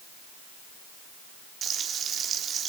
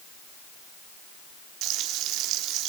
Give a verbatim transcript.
(no speech)